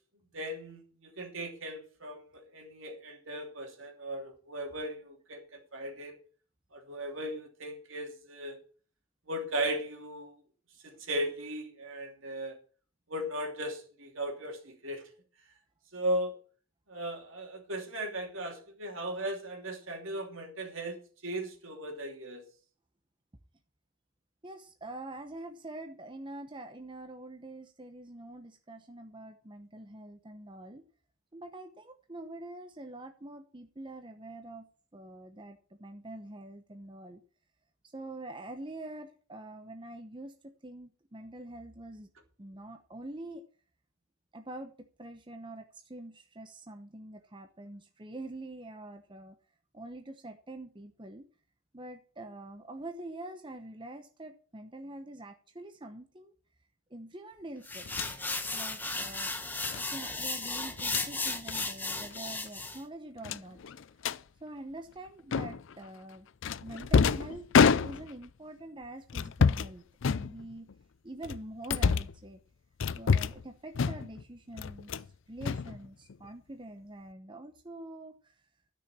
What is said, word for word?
then you can take help from any elder person or whoever you can confide in, or whoever you think is uh, would guide you sincerely and uh, would not just leak out your secret. So, uh, a a question I'd like to ask you: okay, how has understanding of mental health changed over the years? Yes, uh, as I have said, in our cha- in our old days, there is no discussion about mental health and all. So, but I think nowadays a lot more people are aware of uh, that mental health and all. So earlier, uh, when I used to think mental health was not only about depression or extreme stress, something that happens rarely or uh, only to certain people. But uh, over the years, I realized that mental health is actually something everyone deals with. Like uh, things they are dealing every single day, whether they acknowledge it or not. So I understand that uh, mental health is as important as physical health, maybe even more, I would say. So it affects our decisions, relations, confidence, and also